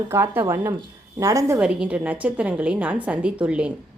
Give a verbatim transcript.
காத்த வண்ணம் நடந்து வருகின்ற நட்சத்திரங்களை நான் சந்தித்துள்ளேன்.